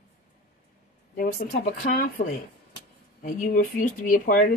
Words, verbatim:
There was some type of conflict, and you refused to be a part of the